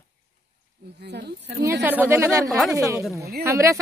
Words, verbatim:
sir, sir, sir, sir, sir,